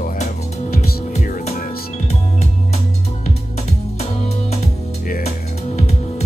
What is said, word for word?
I'll have them just hearing this. Yeah.